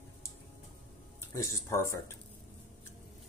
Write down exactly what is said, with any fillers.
This is perfect.